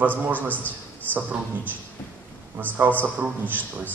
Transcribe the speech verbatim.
возможность сотрудничать. Он искал сотрудничество.